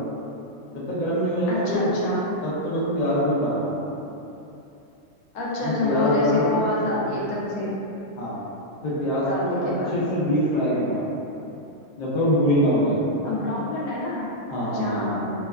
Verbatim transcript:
जब तक घर में नहीं आया अच्छा वो, अच्छा। तब तक उसको क्लास में पढ़ा। अच्छा फिर अच्छा, मतलब क्लास जैसे गया। बहुत एकदम से हाँ, फिर क्लास में वो डालने के बाद। अच्छे से डीप फ्राई किया, जब तक वो भूरी ना हो जाए। अब ब्राउन करना है ना? हाँ हाँ अच्छा हाँ हाँ। हाँ।